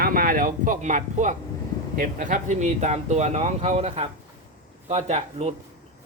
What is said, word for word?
มาเดี๋ยวพวกหมัดพวกเห็บนะครับที่มีตามตัวน้องเขานะครับก็จะหลุด